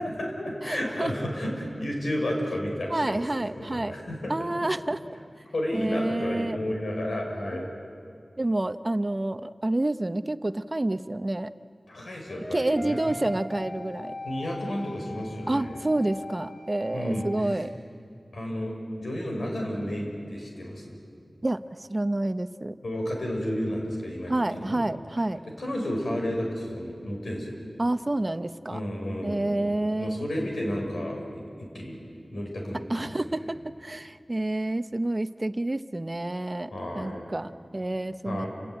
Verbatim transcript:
YouTuber とか見たりしはいます。はいはい。ああ。これいいなとかへえ。思いながら、はい。でも、あの、あれですよね、結構高いんですよね。高いですよ、やっぱり。軽自動車が買えるぐらい。にひゃくまんとかしますよあ、ね。そうですか。ええ、すうん。ごい。あの、女優の永野芽郁って知ってます？いや、知らないです。若手の女優なんですけど、今やってる。はいはいはい。で、彼女がハーレーダックスンとか乗ってるんですよ。あ、そうなんですうか。へんうん。まあ、そえ。れ見てなんか、い一気に乗りたくなったんですよね。えー、すごい素敵ですね。なんはか、えー、そんな。い。はい。